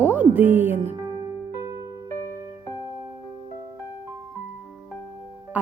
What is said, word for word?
Один.